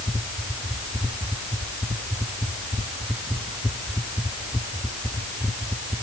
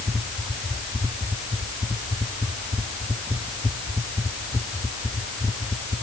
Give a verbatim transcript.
(no speech)